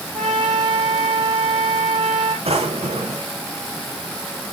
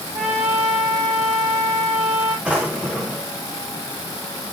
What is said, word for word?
(no speech)